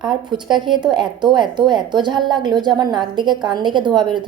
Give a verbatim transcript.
আর ফুচকা খেয়ে তো এত এত এত ঝাল লাগলো যে আমার নাক থেকে কান থেকে ধোঁয়া বেরোতে